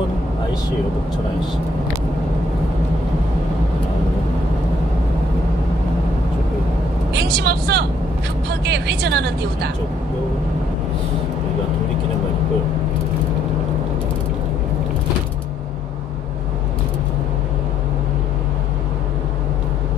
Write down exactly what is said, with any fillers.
아이씨예요. 녹천 아이씨. 맹심 없어. 급하게 회전하는 데우다. 여기가 독립기념관이고.